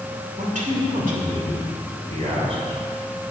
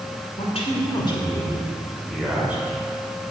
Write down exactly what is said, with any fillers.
"Continue, Montague?" he asked.